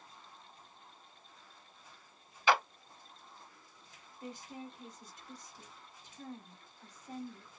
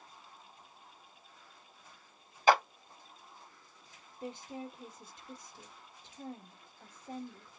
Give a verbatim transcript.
Their staircases twisted, turned, ascended,